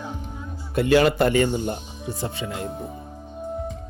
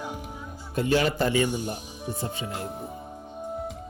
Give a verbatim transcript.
കല്യാണ തലേന്നുള്ള റിസപ്ഷനായിരുന്നു.